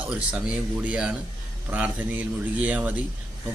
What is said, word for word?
ഒരു സമയം കൂടിയാണ്. പ്രാർത്ഥനയിൽ മുഴുകിയാൽ മതി.